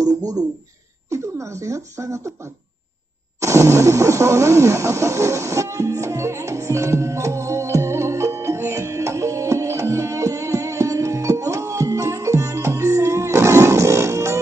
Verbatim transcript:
buru-buru. Itu nasihat sangat tepat. Tapi persoalannya apakah